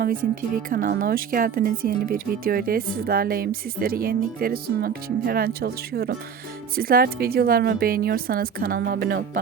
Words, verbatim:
Mavizin T V kanalına hoş geldiniz. Yeni bir video ile sizlerleyim. Sizlere yenilikleri sunmak için her an çalışıyorum. Sizler de videolarımı beğeniyorsanız kanalıma abone olup